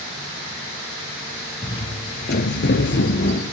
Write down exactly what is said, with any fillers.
(no speech)